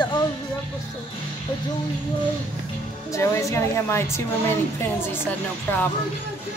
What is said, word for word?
Joey's gonna get my two remaining pins. He said no problem.